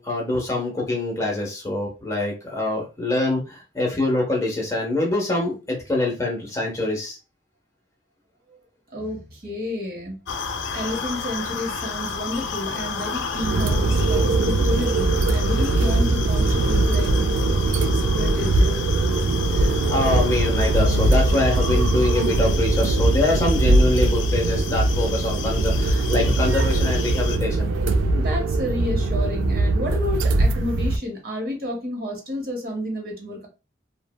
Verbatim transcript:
uh, do some cooking classes, so like uh, learn a few local dishes and maybe some ethical elephant sanctuaries. Okay. Elephant Sanctuary sounds wonderful. I am very keen on responsible tourism. I wouldn't want to contribute to anything exploitative. Uh, me neither. So that's why I have been doing a bit of research. So there are some genuinely good places that focus on conser- like conservation and rehabilitation. That's uh, reassuring. And what about accommodation? Are we talking hostels or something a bit more